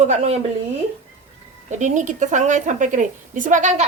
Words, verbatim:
Kak No yang beli. Jadi ini kita sangai sampai kering. Disebabkan Kak